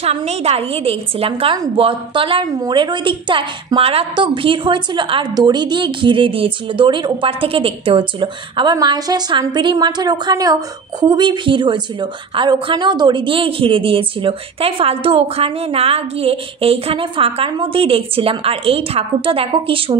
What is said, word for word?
সামনেই দাঁড়িয়ে দেখছিলাম, কারণ বটতলার মোড়ের ওই দিকটায় মারাত্মক ভিড় হয়েছিল আর দড়ি দিয়ে ঘিরে দিয়েছিল, দড়ির ওপার থেকে দেখতে হচ্ছিল। আবার মায়েশার শানপিড়ি মাঠের ওখানেও খুবই ভিড় হয়েছিল আর ওখানেও দড়ি দিয়ে ঘিরে দিয়েছিল, তাই ফালতু ওখানে না গিয়ে এইখানে ফাঁকার মধ্যেই দেখছিলাম। আর এই ঠাকুরটা দেখো কি সুন্দর